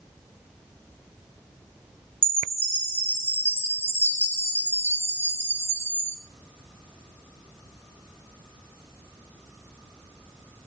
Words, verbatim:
(no speech)